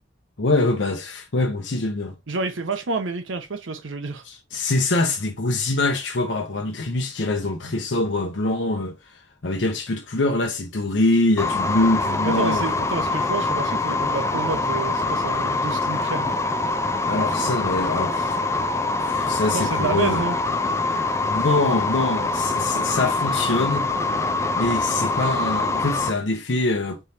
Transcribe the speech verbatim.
Ouais, ouais, bah, ouais, moi aussi j'aime bien. Genre, il fait vachement américain, je sais pas si tu vois ce que je veux dire. C'est ça, c'est des grosses images, tu vois, par rapport à Nutribus qui reste dans le très sobre euh, blanc, euh, avec un petit peu de couleur. Là, c'est doré, il y a du bleu, du Mais attends, mais c'est. noir. Attends, parce que je vois sur leur site, ils ont la promo de. C'est quoi, c'est de Ghostly Crème. Alors ça, ouais, alors, ça Non, c'est c'est de la pour... merde, euh, non? Non, non, ça, ça- ça fonctionne, mais c'est pas un... En fait, c'est un effet euh,